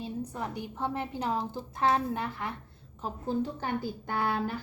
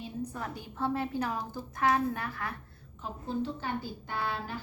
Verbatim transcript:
สวัสดีพ่อแม่พี่น้องทุกท่านนะคะขอบคุณทุกการติดตามนะคะ